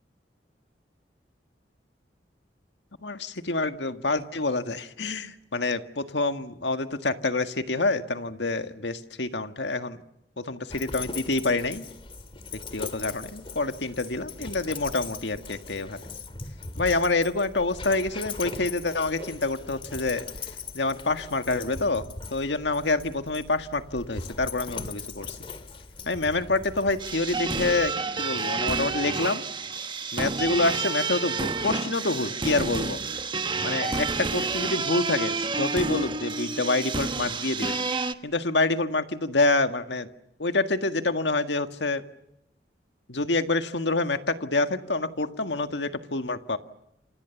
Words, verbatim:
আমার city mark বাদ দিয়ে বলা যায়। মানে প্রথম আমাদের তো চারটা করে সিটি হয়, তার মধ্যে বেস্ট থ্রি কাউন্ট হয়। এখন প্রথমটা সিটি তো আমি দিতেই পারি নাই ব্যক্তিগত কারণে, পরে তিনটা দিলাম, তিনটা দিয়ে মোটামুটি আর কি একটা ভালো। ভাই আমার এরকম একটা অবস্থা হয়ে গেছে যে পরীক্ষা দিতে আমাকে চিন্তা করতে হচ্ছে যে যে আমার পাস মার্ক আসবে, তো তো ওই জন্য আমাকে আর কি প্রথমেই পাস মার্ক তুলতে হয়েছে, তারপর আমি অন্য কিছু করছি। আমি ম্যামের পার্টে তো ভাই থিওরি দেখে কি বলবো, মানে মোটামুটি লিখলাম। ম্যাথ যেগুলো আসছে ম্যাথেও তো ভুল, কোশ্চিনও তো ভুল, কি আর বলবো। মানে একটা কোশ্চিন যদি ভুল থাকে, যতই বলুক যে বিটটা বাই ডিফল্ট মার্ক দিয়ে দিবে, কিন্তু আসলে বাই ডিফল্ট মার্ক কিন্তু দেয়া, মানে ওইটার চাইতে যেটা মনে হয় যে হচ্ছে যদি একবারে সুন্দরভাবে ম্যাথটা দেওয়া থাকতো আমরা করতাম, মনে হতো যে একটা ফুল মার্ক পাবো।